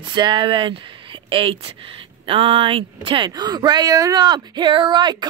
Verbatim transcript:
seven, eight, nine, ten. Rayon, here I come.